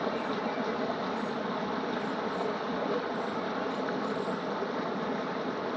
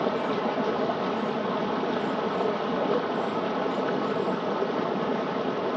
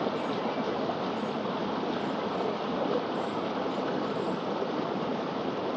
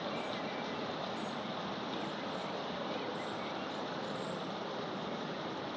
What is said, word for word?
(no speech)